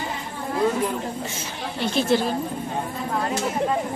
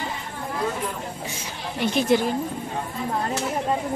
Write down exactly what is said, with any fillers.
ఇంటికి జరిగింది.